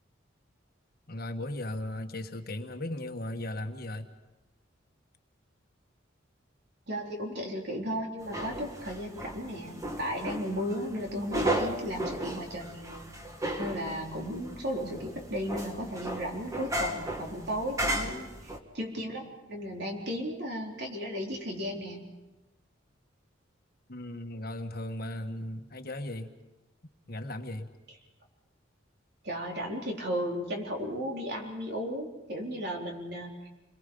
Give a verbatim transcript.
Rồi bữa giờ chạy sự kiện biết nhiêu rồi, giờ làm cái gì rồi? Giờ thì cũng chạy sự kiện thôi nhưng mà có chút thời gian rảnh nè, tại đang mùa mưa á, nên là tôi không phải làm sự kiện ngoài trời nhiều, nên là cũng số lượng sự kiện ít đi, nên là có thời gian rảnh cuối tuần hoặc là buổi tối cũng chiêu chiêu lắm, nên là đang kiếm ờ, cái gì đó để giết thời gian nè. Ừm, rồi thường thường mà hay chơi cái gì, rảnh làm cái gì? Trời rảnh thì thường tranh thủ đi ăn đi uống, kiểu như là mình ờ,